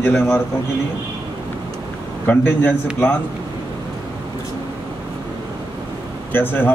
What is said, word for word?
मंजिल इमारतों के लिए कंटिंजेंसी प्लान कैसे हम